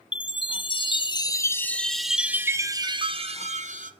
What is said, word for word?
(no speech)